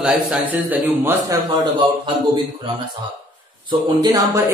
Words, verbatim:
Life sciences, then you must have heard about Hargovind Khurana साहब. So उनके नाम पर